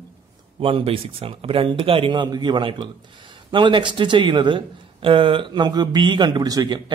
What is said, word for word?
One by six ആണ്. അപ്പൊ രണ്ട് കാര്യങ്ങൾ നമുക്ക് ഗിവൺ ആയിട്ടുള്ളത്. നമ്മൾ നെക്സ്റ്റ് ചെയ്യുന്നത് നമുക്ക് ബി കണ്ടുപിടിച്ച് വയ്ക്കാം.